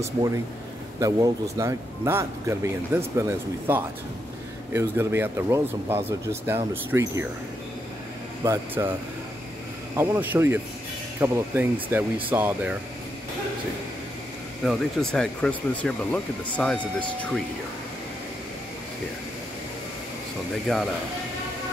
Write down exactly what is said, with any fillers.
This morning, that World was not not going to be in this building as we thought. It was going to be at the Roseman Plaza just down the street here. But uh, I want to show you a couple of things that we saw there. Let's see, no, they just had Christmas here, but look at the size of this tree here. Here, so they got a